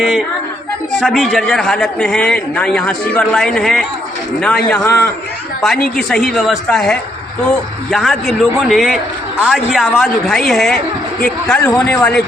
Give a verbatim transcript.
सभी जर्जर हालत में हैं, ना यहाँ सीवर लाइन है, ना यहाँ पानी की सही व्यवस्था है। तो यहाँ के लोगों ने आज ये आवाज़ उठाई है कि कल होने वाले